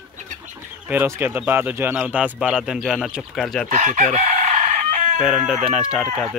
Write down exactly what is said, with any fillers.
फिर उसके बाद जो है ना दस बारह दिन जो है ना चुप कर जाती थी, फिर पेरेंट देना स्टार्ट कर देती।